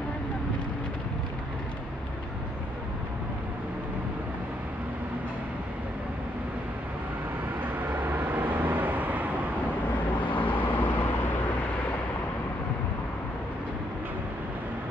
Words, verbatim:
(no speech)